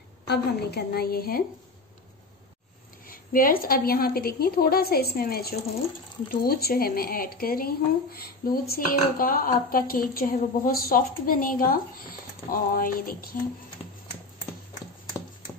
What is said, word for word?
अब हमने करना ये है व्यूअर्स, अब यहाँ पे देखिए थोड़ा सा इसमें मैं जो हूँ दूध जो है मैं ऐड कर रही हूँ। दूध से ये होगा आपका केक जो है वो बहुत सॉफ्ट बनेगा। और ये देखिए